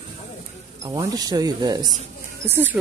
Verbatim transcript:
I wanted to show you this. This is really